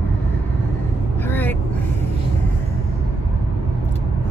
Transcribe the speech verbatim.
All right.